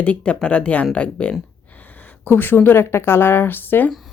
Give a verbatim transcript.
এদিকটা আপনারা ধ্যান রাখবেন। খুব সুন্দর একটা কালার আসছে।